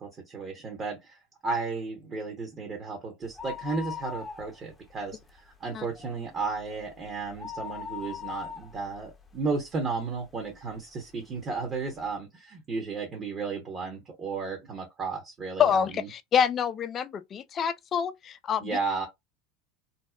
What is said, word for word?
difficult situation, but I really just needed help of just like kind of just how to approach it because Uh, unfortunately I am someone who is not the most phenomenal when it comes to speaking to others. Um, usually I can be really blunt or come across really, oh, okay. um, Yeah, no, remember, be tactful. Um, be yeah,